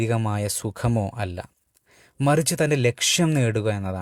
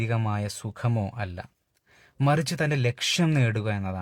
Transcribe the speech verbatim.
അധികമായ സുഖമോ അല്ല, മറിച്ച് തൻ്റെ ലക്ഷ്യം നേടുക എന്നതാണ്.